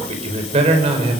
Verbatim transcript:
You had better not have